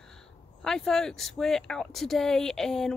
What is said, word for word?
Hi folks, we're out today and